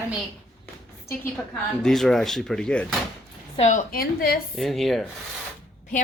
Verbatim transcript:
I make sticky pecan. These are actually pretty good. So in this... In here.